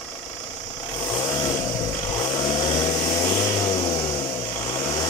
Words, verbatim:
(no speech)